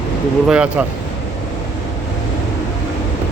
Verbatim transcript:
Bu burada yatar.